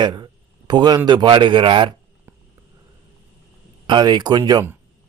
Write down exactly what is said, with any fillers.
புகழ்ந்து பாடுகிறார். அதை கொஞ்சம்